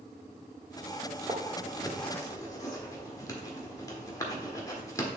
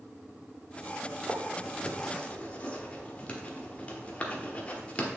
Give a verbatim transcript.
(no speech)